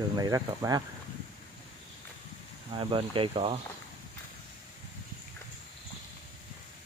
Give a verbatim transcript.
Đường này rất là mát, hai bên cây cỏ.